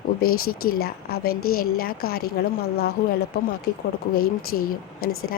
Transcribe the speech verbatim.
ഉപേക്ഷിക്കില്ല. അവൻ്റെ എല്ലാ കാര്യങ്ങളും അല്ലാഹു എളുപ്പമാക്കി കൊടുക്കുകയും ചെയ്യും. മനസ്സിലായി?